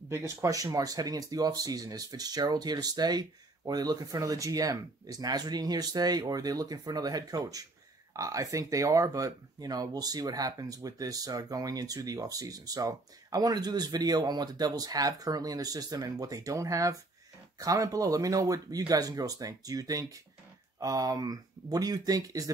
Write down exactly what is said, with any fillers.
biggest question marks heading into the offseason. Is Fitzgerald here to stay, or are they looking for another G M? Is Nasreddine here to stay, or are they looking for another head coach? Uh, I think they are, but, you know, we'll see what happens with this uh, going into the offseason. So I wanted to do this video on what the Devils have currently in their system and what they don't have. Comment below. Let me know what you guys and girls think. Do you think, um, what do you think is the